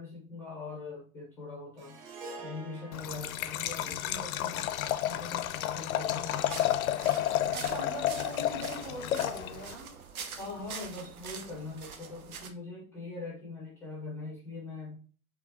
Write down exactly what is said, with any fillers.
सीखूँगा और फिर थोड़ा बहुत एनिमेशन हाँ, हाँ, बस वही करना है मेरे को तो, क्योंकि मुझे क्लियर है कि मैंने क्या करना है, इसलिए मैं